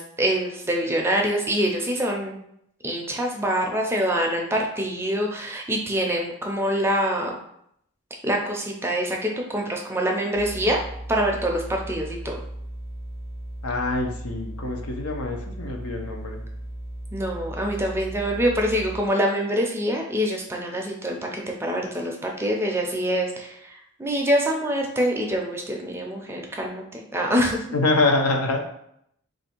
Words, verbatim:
es de Millonarios y ellos sí son hinchas barras, se van al partido y tienen como la, la cosita esa que tú compras como la membresía para ver todos los partidos y todo. Ay, sí, ¿cómo es que se llama eso? Se me olvidó el nombre. No, a mí también se me olvidó, pero sigo como la membresía y ellos pagan así todo el paquete para ver todos los partidos. Y ella sí es millos a muerte. Y yo, uy, Dios mío, mujer, cálmate. Ah.